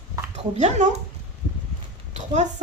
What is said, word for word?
Trop bien, non? trois cents.